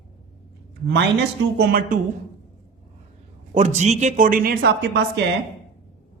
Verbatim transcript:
minus two comma two, और जी के coordinates आपके पास क्या है,